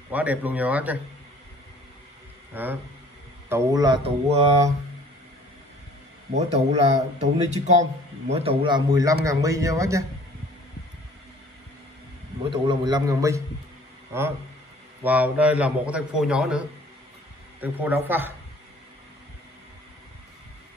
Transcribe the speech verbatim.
Quá đẹp luôn nha bác nha. Đó. Tụ là tụ uh, mỗi tụ là tụ Nichicon, mỗi tụ là mười lăm ngàn mi nha bác nha. Mỗi tụ là mười lăm ngàn mi. Đó. Và đây là một cái thanh phô nhỏ nữa, thanh phô đảo pha.